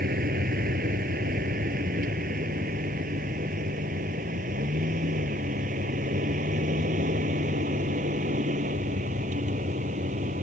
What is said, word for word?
(no speech)